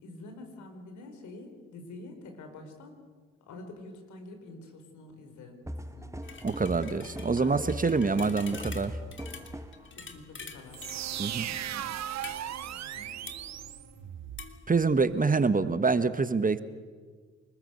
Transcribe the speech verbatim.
İzlemesem bile şeyi, diziyi tekrar baştan arada bir YouTube'dan girip introsunu izlerim. O kadar diyorsun. O zaman seçelim ya madem bu kadar. Hı hı. Prison Break mi Hannibal mı? Bence Prison Break